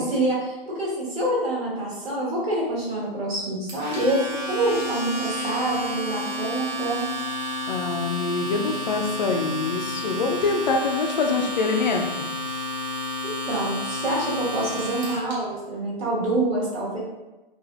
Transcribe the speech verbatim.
Auxiliar. Porque assim, se eu entrar na natação, eu vou querer continuar no CrossFit, sabe? Eu fico muito cansada, não dá conta. Ah, amiga, não faça isso. Vamos tentar, eu vou te fazer um experimento. Então, você acha que eu posso fazer uma aula experimental, duas, talvez?